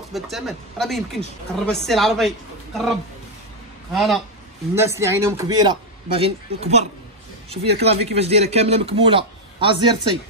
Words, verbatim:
بالثمن راه ما يمكنش. قرب السي العربي قرب. هانا الناس اللي عينهم كبيره باغيين كبر، شوفي الكلافي كيفاش دايره كامله مكموله ازيرتي